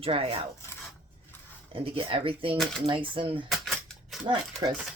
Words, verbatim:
dry out. And to get everything nice and not crisp,